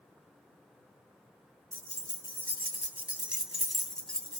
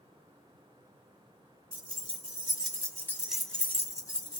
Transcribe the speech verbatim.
(no speech)